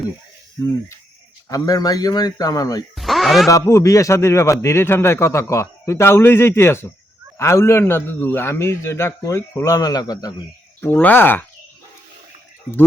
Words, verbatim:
হুম আমের মাইয়ে মানে তো আমার মাই। আরে বাপু বিয়ে শাদির ব্যাপার ধীরে ঠান্ডায় কথা ক, তুই তো আউলেই যাইতে আছো। আউলের না দুদু, আমি যেটা কই খোলামেলা কথা কই। পোলা